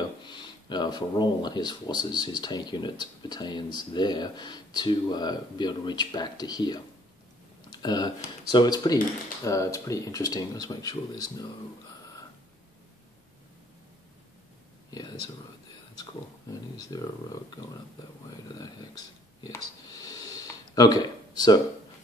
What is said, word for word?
Uh, for Rommel and his forces, his tank unit battalions there, to uh, be able to reach back to here. Uh, so it's pretty, uh, it's pretty interesting. Let's make sure there's no. Uh, yeah, there's a road there. That's cool. And is there a road going up that way to that hex? Yes. Okay, so